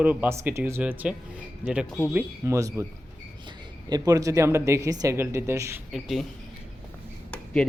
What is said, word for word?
বড় basket use হয়েছে, যেটা খুবই মজবুত। এরপর যদি আমরা দেখি সাইকেলটিতে একটি